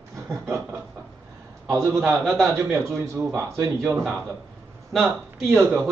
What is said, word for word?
好，这不谈，那当然就没有注音输入法，所以你就用打的。那第二个会